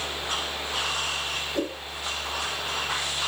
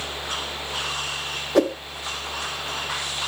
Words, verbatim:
(no speech)